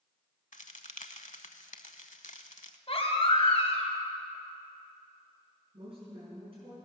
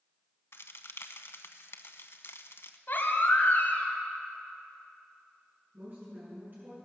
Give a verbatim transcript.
Most men were tortured.